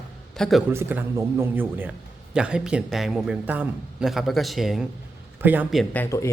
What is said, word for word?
ถ้าเกิดคุณรู้สึกกำลังโน้มลงอยู่เนี่ยอยากให้เปลี่ยนแปลงโมเมนตัมนะครับแล้วก็เชนจ์พยายามเปลี่ยนแปลงตัวเอง